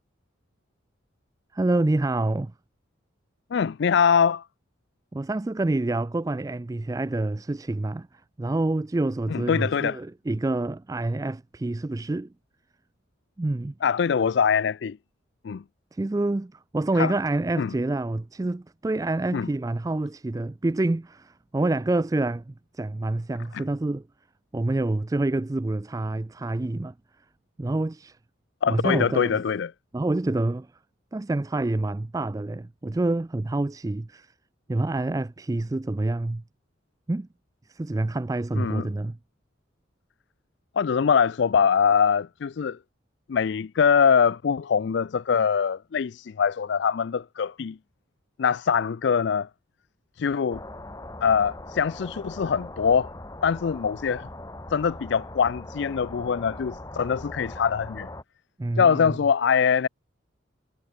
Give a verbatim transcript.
Hello，你好。嗯，你好。我上次跟你聊过关于 M B T I 的事情嘛，然后据我所嗯，知，你对的，对的。是一个 I N F P，是不是？嗯，啊，对的，我是 I N F P。嗯，其实我身为一个 他，I N F J 嗯啦，我其实对 I N F P 嗯蛮好奇的。毕竟我们两个虽然讲蛮相似，但是我们有最后一个字母的差差异嘛。然后啊，好像对的，我跟，对的，对的。然后我就觉得那相差也蛮大的嘞，我就很好奇，你们 I N F P 是怎么样，嗯，是怎么样看待生活的嗯，呢？或者这么来说吧，呃，就是每个不同的这个类型来说呢，他们的隔壁那三个呢，就呃相似处是很多，但是某些真的比较关键的部分呢，就真的是可以差得很远。就好像说 嗯 I N